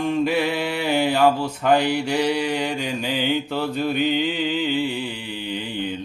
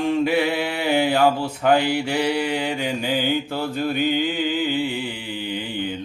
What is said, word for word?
রে আবু সাইদের নেই তো জুরি